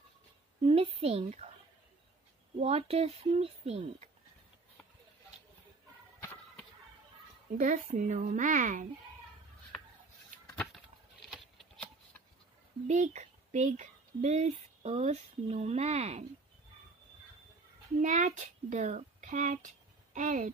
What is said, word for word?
Missing. What is missing? The snowman. Big Pig builds a snowman. Nat the cat helps